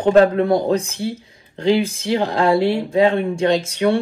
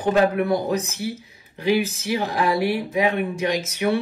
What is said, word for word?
probablement aussi réussir à aller vers une direction